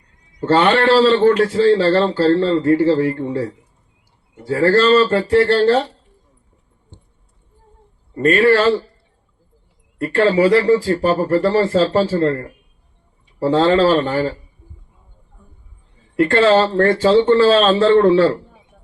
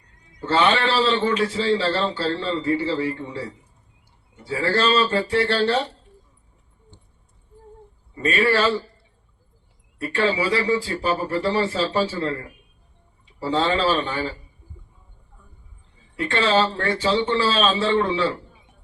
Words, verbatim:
ఒక ఆరేడు వందల కోట్లు ఇచ్చిన ఈ నగరం కరీంనగర్ ధీటుగా వెయ్యికి ఉండేది. జనగామ ప్రత్యేకంగా నేను కాదు, ఇక్కడ మొదటి నుంచి పాప పెద్ద మంది సర్పంచ్ ఉన్నాడు మా నారాయణ వాళ్ళ నాయన. ఇక్కడ మేము చదువుకున్న వాళ్ళు అందరు కూడా ఉన్నారు.